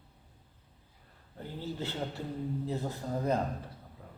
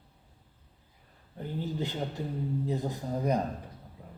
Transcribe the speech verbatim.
No i nigdy się nad tym nie zastanawiałem tak naprawdę.